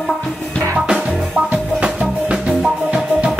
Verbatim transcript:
(no speech)